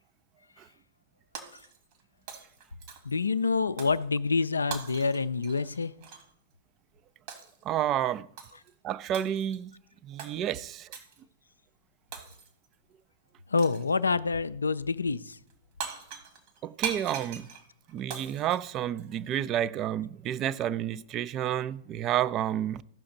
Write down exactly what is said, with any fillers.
Do you know what degrees are there in U S A? Um, Actually, yes. Oh, what are the, those degrees? Okay, um, we have some degrees like um, business administration. We have um,